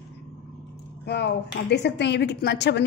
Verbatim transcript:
वाह, आप देख सकते हैं ये भी कितना अच्छा बन